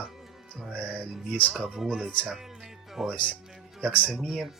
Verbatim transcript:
Львівська вулиця. Ось. Як самі